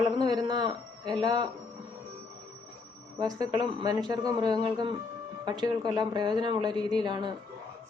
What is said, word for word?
വളർന്നു വരുന്ന എല്ലാ വസ്തുക്കളും മനുഷ്യർക്കും മൃഗങ്ങൾക്കും പക്ഷികൾക്കെല്ലാം പ്രയോജനമുള്ള രീതിയിലാണ്